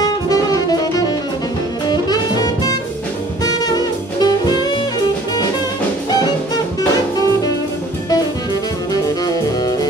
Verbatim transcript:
(no speech)